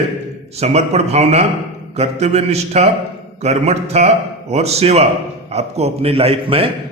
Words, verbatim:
समर्पण भावना, कर्तव्य निष्ठा, कर्मठता और सेवा आपको अपनी लाइफ में